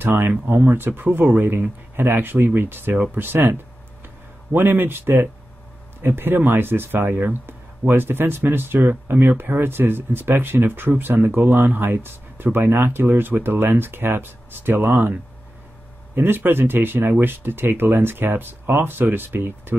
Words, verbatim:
time, Olmert's approval rating had actually reached zero percent. One image that epitomized this failure was Defense Minister Amir Peretz's inspection of troops on the Golan Heights through binoculars with the lens caps still on. In this presentation, I wish to take the lens caps off, so to speak, to